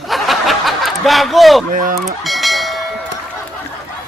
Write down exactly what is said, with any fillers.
Gago! Kaya nga.